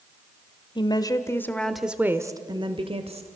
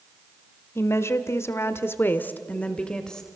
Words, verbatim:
He measured these around his waist and then began to